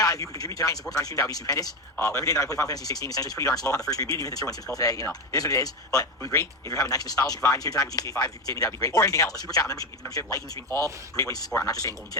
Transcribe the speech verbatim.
if you can contribute tonight and support tonight's stream, that would be stupendous. Uh, every day that I play Final Fantasy sixteen, essentially it's pretty darn slow on the first read. We didn't even hit the zero one six goal today, you know. It is what it is, but it would be great if you're having nice nostalgic vibes here tonight with G T A five. If you could take me, that would be great. Or anything else. A super chat, membership, membership, liking the stream, all great ways to support. I'm not just saying only tip.